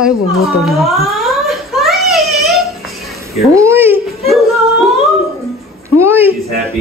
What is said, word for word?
Ay, bubutol na ako. Hi! Uy! Hello! Uy! He's happy.